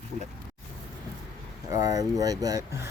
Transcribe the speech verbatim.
All right, we right back.